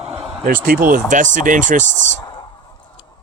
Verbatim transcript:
There's people with vested interests